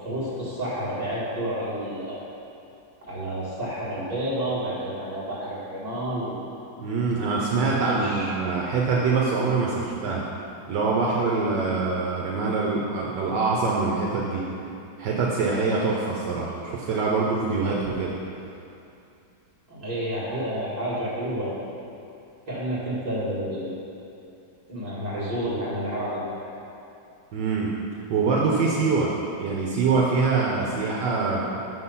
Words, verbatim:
في وسط الصحراء بيعدوا على ال... على الصحراء البيضاء وبعدين على بحر الرمال. امم انا سمعت عن ومش الحتت دي بس عمري ما سافرتها. اللي هو بحر ال- الرمال ال- الاعظم من الحتت دي. حتت سياحيه تحفه الصراحه، شفت لها برضه فيديوهات وكده. هي حل... حاجة حلوة، كأنك أنت بال... م- معزول عن العالم. امم وبرضه في سيوه، يعني سيوه فيها سياحه